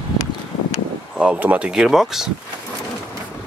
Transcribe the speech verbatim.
automatic gearbox.